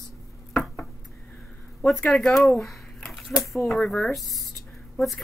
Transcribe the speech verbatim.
What's got to go? The Fool reversed. What's